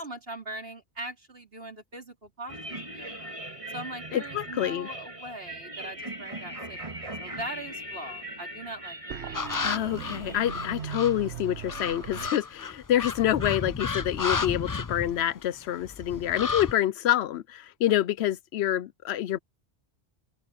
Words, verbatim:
how much I'm burning actually doing the physical postures of yoga. So I'm like, there is Exactly. no way that I just burned out sitting. So that is flawed. I do not like that. Okay, I I totally see what you're saying, 'cause there's there's just no way, like you said, that you would be able to burn that just from sitting there. I mean, you would burn some, you know, because your uh, your